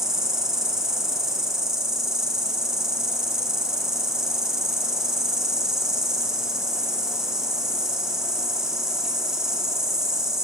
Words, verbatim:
(no speech)